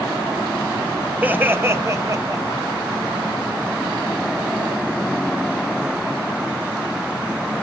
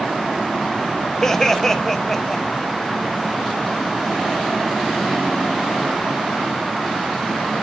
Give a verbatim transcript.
(no speech)